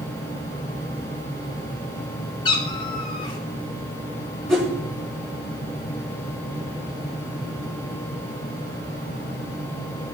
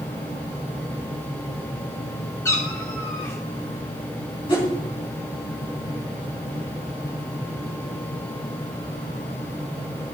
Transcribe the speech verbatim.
(no speech)